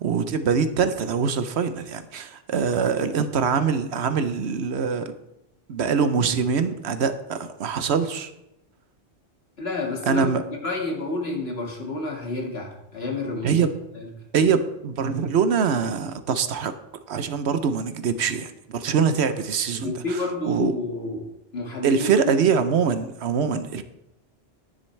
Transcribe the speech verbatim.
وتبقى دي التالتة لو وصل فاينل يعني. آه الانتر عامل عامل آه بقاله موسمين اداء آه، ما حصلش. لا بس انا انا م... من رايي بقول ان برشلونه هيرجع، هيعمل هي ريمونتادا. هي برشلونة تستحق، عشان برضو ما نكدبش يعني برشلونة تعبت السيزون ده. وفي برضو محللين. والفرقة دي عموما عموما